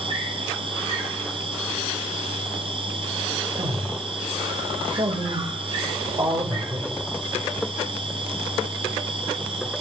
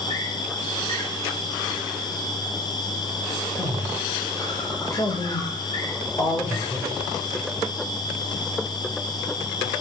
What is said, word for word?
All of it.